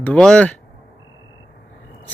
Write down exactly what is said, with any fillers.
два